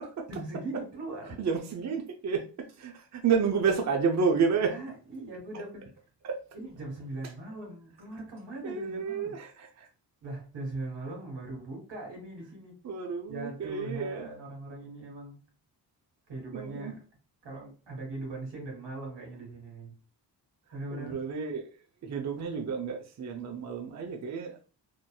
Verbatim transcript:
Jam segini keluar. Jam segini ya. Nggak nunggu besok aja bro gitu ya. Nah, iya gue dapet ini jam sembilan malam. Keluar kemana jam sembilan malam? Lah jam sembilan malam baru buka ini di sini. Baru ya buka ya. Orang-orang ini emang kehidupannya hmm. kalau ada kehidupan siang dan malam kayaknya di sini nih. Benar-benar. Berarti hidupnya juga nggak siang dan malam aja, kayak